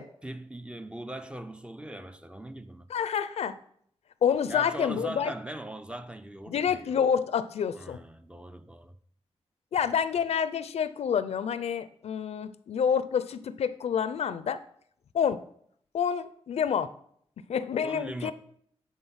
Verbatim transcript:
Pip, buğday çorbası oluyor ya mesela, onun gibi mi? Onu zaten, onu buğday, zaten değil mi? Onu zaten yoğurt. Direkt atıyor. Yoğurt atıyorsun. Ha, doğru doğru. Ya ben genelde şey kullanıyorum. Hani ım, yoğurtla sütü pek kullanmam da un. Un, limon. Benim limon.